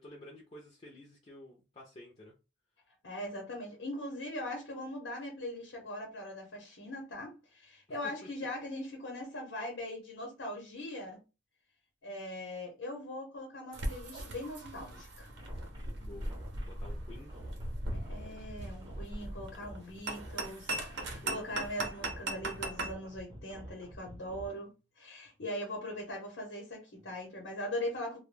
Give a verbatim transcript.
tô lembrando de coisas felizes que eu passei, entendeu? É, exatamente. Inclusive, eu acho que eu vou mudar minha playlist agora pra hora da faxina, tá? Eu acho que já que a gente ficou nessa vibe aí de nostalgia, é, eu vou colocar uma playlist bem nostálgica. Vou botar um Queen. É, um Queen, colocar um Beatles, colocar minhas músicas ali dos anos oitenta ali que eu adoro. E aí eu vou aproveitar e vou fazer isso aqui, tá, Heitor? Mas eu adorei falar com